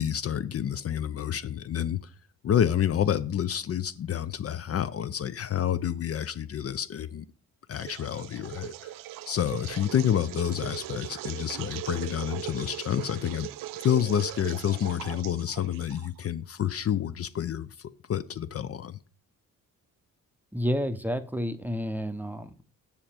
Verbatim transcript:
you start getting this thing into motion, and then really, I mean, all that just leads down to the how. It's like, how do we actually do this in actuality, right? So if you think about those aspects and just like break it down into those chunks, I think it feels less scary, it feels more attainable, and it's something that you can for sure just put your foot, foot to the pedal on. Yeah, exactly. And um